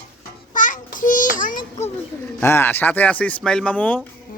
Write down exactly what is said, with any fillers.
হ্যাঁ, সাথে আছে ইসমাইল মামু।